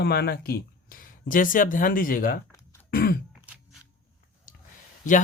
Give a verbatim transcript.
माना कि, जैसे आप ध्यान दीजिएगा